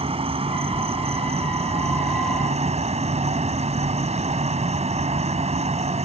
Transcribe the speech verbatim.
(no speech)